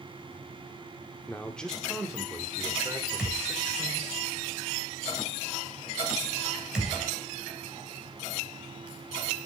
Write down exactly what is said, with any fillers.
Now just contemplate the effect of the friction